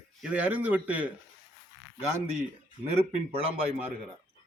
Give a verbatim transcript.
இதை அறிந்துவிட்டு காந்தி நெருப்பின் பிழம்பாய் மாறுகிறார்.